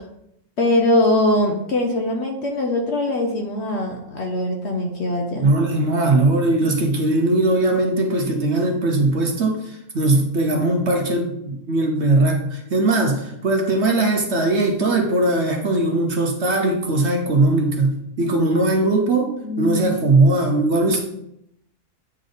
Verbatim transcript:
Pero que solamente nosotros le decimos a, a Lore también que vaya. No, le dimos valor y los que quieren ir, obviamente, pues que tengan el presupuesto, nos pegamos un parche al, y el berraco. Es más, por el tema de la estadía y todo, y por haber conseguido mucho hostal y cosas económicas. Y como no hay grupo, uno se acomoda. Igual